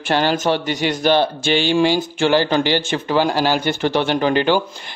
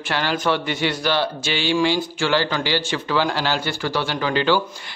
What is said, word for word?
channel. So this is the J E E Mains July twentieth shift one analysis two thousand twenty-two.